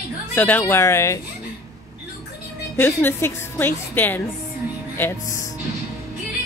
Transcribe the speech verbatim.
So don't worry. Who's in the sixth place then? It's